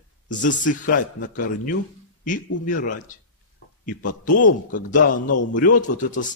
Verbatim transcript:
засыхать на корню и умирать. И потом, когда она умрет, вот эта